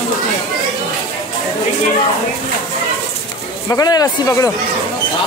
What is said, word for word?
पकड़ो रस्सी पकड़ो।